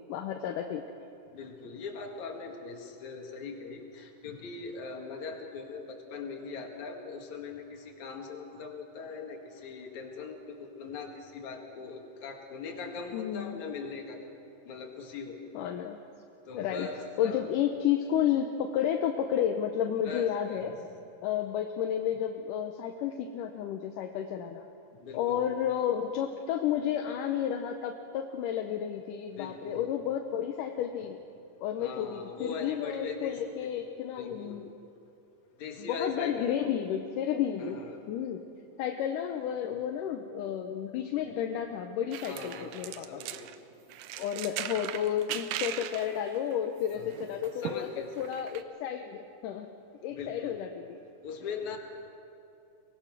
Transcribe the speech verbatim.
बाहर ज्यादा खेलते थे। बिल्कुल, ये बात तो आपने स सही कही क्योंकि अ, मज़ा तो जो है बचपन में ही आता है। उस समय ना किसी काम से मतलब होता है, ना किसी टेंशन मतलब ना किसी बात को का खोने का गम होता है हम्म। और ना मिलने का मतलब खुशी होती है। और ना। तो राइट। बस और जब एक चीज को ल- पकड़े तो पकड़े, मतलब मुझे बस, याद है बस। अ, बचपने में जब अ, साइकिल सीखना था मुझे, साइकिल चलाना। बिल्कुल, और अ, जब तक मुझे आ नहीं रहा तब तक मैं लगी रही थी, बाप रे, बिल्कुल। और वो बहुत बड़ी साइकिल थी और मैं छोटी हाँ, थी, वो फिर भी वाली मैं बड़ी वाली उसको देस दे लेके इतना बिल्कुल, घूमी। देसी वाली बहुत बार साइकिल गिरे भी, फिर भी। हाँ, हम्म। साइकिल ना वो, वो ना अ, बीच में एक डंडा था, बड़ी हाँ, साइकिल हाँ, थी मेरे पापा की। समझ गया। और मैं हो तो पीछे ऐसे पैर डालो और फिर हाँ, ऐसे चला लो तो वो समझ गया, मतलब समझ थोड़ा गया। एक साइड, हाँ, एक साइड बिल्कुल, हो जाती थी। उसमें ना